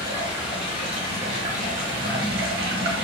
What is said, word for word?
(no speech)